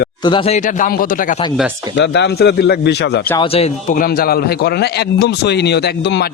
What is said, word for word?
তো দাদা এটার দাম কত টাকা থাকবে আজকে? দাম ছিল তিন লাখ বিশ হাজার। চাওয়া চাই প্রোগ্রাম জালাল ভাই করে না, একদম সহি নিয়ত, একদম